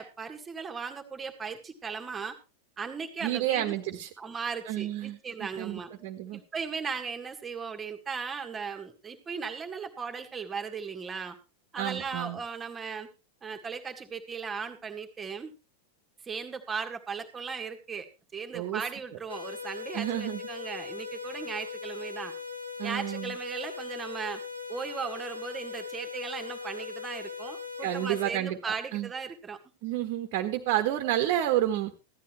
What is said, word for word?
பரிசுகள வாங்கக்கூடிய பயிற்சி களமா, அன்னைக்கு அந்த வீடே வீடு அமைஞ்சிருச்சு. மாறுச்சு. நிச்சயந்தாங்கம்மா. கண்டிப்பா, கண்டிப்பா. இப்பயுமே நாங்க என்ன செய்வோம் அப்டின்ட்டா, அந்த இப்பயும் நல்ல நல்ல பாடல்கள் வருது இல்லைங்களா? ஆமா, அதெல்லாம் ஆமா. அ நம்ம அ தொலைக்காட்சி பெட்டியில ஆன் பண்ணிட்டு, சேர்ந்து பாடுற பழக்கம்லாம் இருக்கு. சேர்ந்து ஓ! பாடி சூப்பர். விட்டுருவோம். ஒரு சண்டே ஆச்சுன்னு வச்சுக்கோங்க. இன்னைக்கு கூட ஞாயிற்றுக்கிழமை தான். ம். ஞாயிற்றுக்கிழமைகள்ல கொஞ்சம் நம்ம ஓய்வா உணரும்போது, இந்த சேட்டைகள்லாம் இன்னும் பண்ணிக்கிட்டு தான் இருக்கோம். கூட்டமா கண்டிப்பா, சேர்ந்து கண்டிப்பா. பாடிக்கிட்டு தான் இருக்கிறோம். கண்டிப்பா. அது ஒரு நல்ல ஒரு